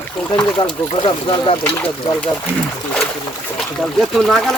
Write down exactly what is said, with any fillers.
যেহেতু নাগালে